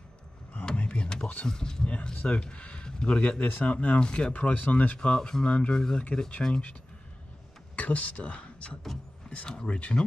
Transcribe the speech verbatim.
Oh, maybe in the bottom. Yeah, so I've got to get this out now, get a price on this part from Land Rover, get it changed. Custer, is that, is that original?